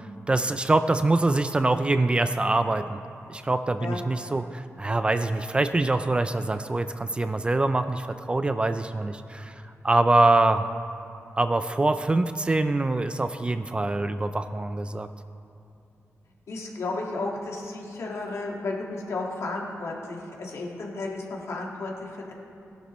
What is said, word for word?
Das ich glaube, das muss er sich dann auch irgendwie erst erarbeiten. Ich glaube, da bin ich Ja. nicht so na ja, weiß ich nicht. Vielleicht bin ich auch so, dass ich da sage: „So, jetzt kannst du hier mal selber machen, ich vertraue dir“, weiß ich noch nicht. Aber aber vor fünfzehn ist auf jeden Fall Überwachung angesagt. Ist, glaube ich, auch das Sicherere, weil du bist ja auch verantwortlich. Als Elternteil ist man verantwortlich für